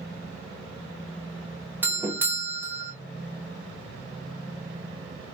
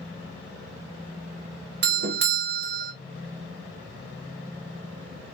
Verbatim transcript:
(no speech)